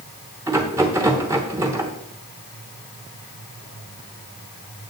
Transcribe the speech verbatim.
(no speech)